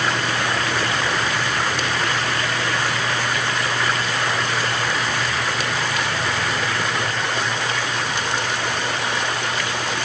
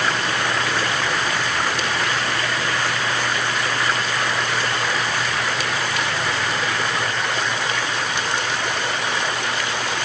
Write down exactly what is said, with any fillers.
(no speech)